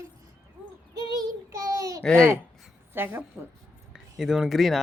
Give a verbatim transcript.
ஏய், சிகப்பு. இது உனக்கு கிரீனா?